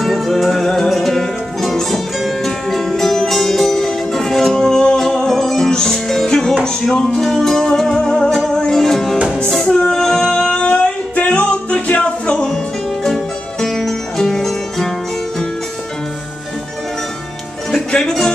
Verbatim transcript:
não tem sem ter outra que à fronte quem me dá